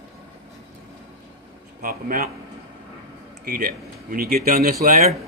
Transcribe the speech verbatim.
Just pop them out. Eat it. When you get done this layer,